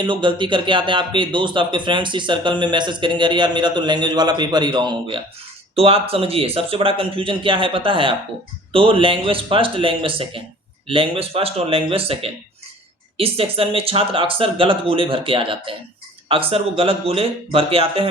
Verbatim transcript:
लोग गलती करके आते हैं, आपके दोस्त आपके फ्रेंड्स इस सर्कल में मैसेज करेंगे अरे यार मेरा तो लैंग्वेज वाला पेपर ही रॉन्ग हो गया। तो आप समझिए सबसे बड़ा कंफ्यूजन क्या है पता है आपको, तो language first language second, language first और लैंग्वेज सेकेंड, इस सेक्शन में छात्र अक्सर गलत गोले भर के आ जाते हैं, अक्सर वो गलत गोले भर के आते हैं।